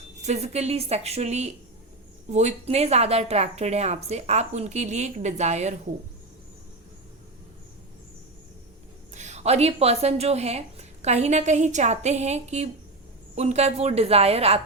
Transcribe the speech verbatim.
Physically sexually वो इतने ज़्यादा अट्रैक्टेड हैं आपसे, आप उनके लिए एक डिज़ायर हो। और ये पर्सन जो है कहीं ना कहीं चाहते हैं कि उनका वो डिज़ायर आप